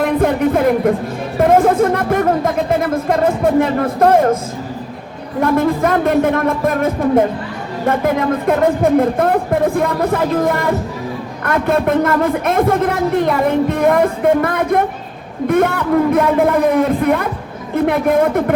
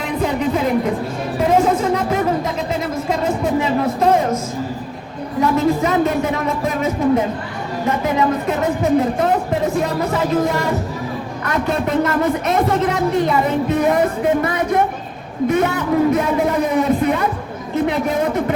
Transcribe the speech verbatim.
Pueden ser diferentes, pero esa es una pregunta que tenemos que respondernos todos. La ministra de Ambiente no la puede responder, la tenemos que responder todos, pero sí vamos a ayudar a que tengamos ese gran día, veintidós de mayo, Día Mundial de la Biodiversidad, y me llevo tu pregunta.